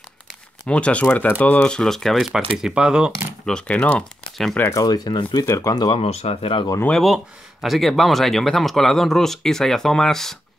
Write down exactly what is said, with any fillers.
Mucha suerte a todos los que habéis participado, los que no, siempre acabo diciendo en Twitter cuando vamos a hacer algo nuevo. Así que vamos a ello, empezamos con la Donruss, Isaiah Thomas,